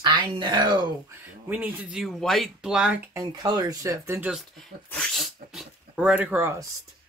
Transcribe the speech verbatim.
I know. We need to do white, black, and color shift, and just right across.